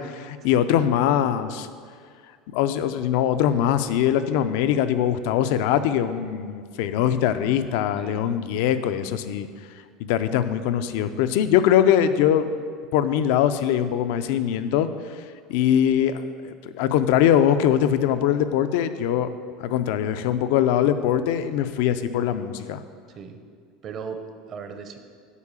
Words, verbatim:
y otros más, o sea, o sea, no, otros más así de Latinoamérica, tipo Gustavo Cerati, que es un feroz guitarrista, León Gieco y eso sí, guitarristas muy conocidos. Pero sí, yo creo que yo, por mi lado, sí le di un poco más de seguimiento y al contrario de vos, que vos te fuiste más por el deporte, yo, al contrario, dejé un poco de lado el deporte y me fui así por la música. Sí, pero, a ver, decir.